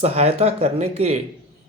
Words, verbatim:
सहायता करने के